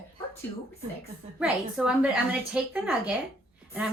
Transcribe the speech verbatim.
Or two, six. Right. So I'm gonna I'm gonna take the nugget.